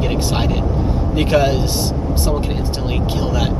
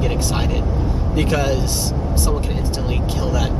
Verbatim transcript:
get excited because someone can instantly kill that